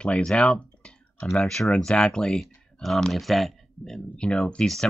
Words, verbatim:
plays out. I'm not sure exactly um, if that, you know, if these